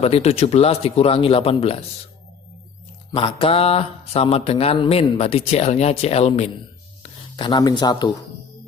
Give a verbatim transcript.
berarti tujuh belas dikurangi delapan belas. Maka sama dengan min, berarti C L-nya C L min. Karena min satu.